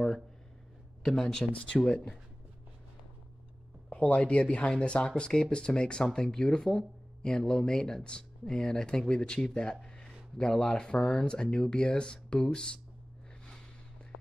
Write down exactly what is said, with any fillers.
more dimensions to it. The whole idea behind this aquascape is to make something beautiful and low maintenance, and I think we've achieved that. We've got a lot of ferns, anubias, boosts.